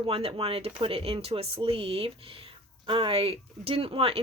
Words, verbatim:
one that wanted to put it into a sleeve. I didn't want